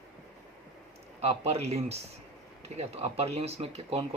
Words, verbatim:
Upper limbs, ठीक है। तो अपर लिम्स में कौन कौन